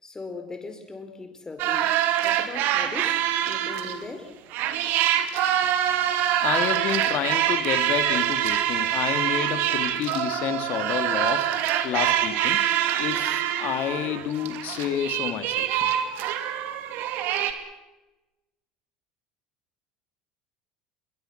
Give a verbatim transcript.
So they just don't keep circling. What about hobbies? Anything new there? I have been trying to get back into baking. I made a pretty decent sourdough loaf last weekend, if I do say so myself.